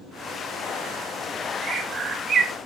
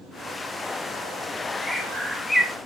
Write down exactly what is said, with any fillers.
(no speech)